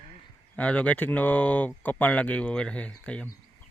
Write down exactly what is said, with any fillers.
આ તો ગઠિકનો કપાળ લાગે એવો રહે કઈ એમ